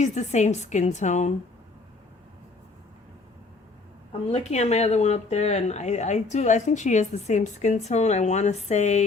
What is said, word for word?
He's the same skin tone. I'm looking at my other one up there, and I, I do, I think she has the same skin tone. I want to say